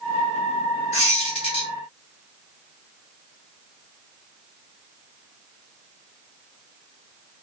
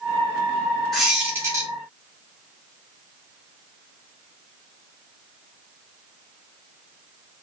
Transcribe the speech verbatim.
(no speech)